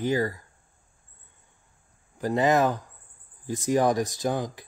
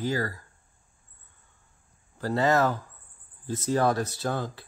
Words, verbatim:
here. But now, you see all this junk.